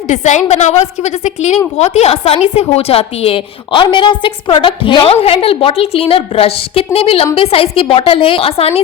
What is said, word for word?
Design बना हुआ, उसकी वजह से क्लीनिंग बहुत ही आसानी से हो जाती है। और मेरा सिक्स प्रोडक्ट है long handle bottle cleaner brush. कितने भी लंबे साइज की बॉटल है आसानी